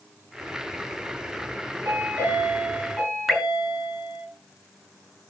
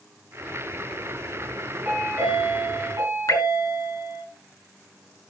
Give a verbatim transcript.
(no speech)